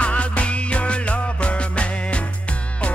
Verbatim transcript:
(no speech)